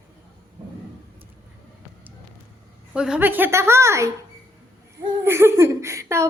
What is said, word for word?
ওইভাবে খেতে হয়? তাও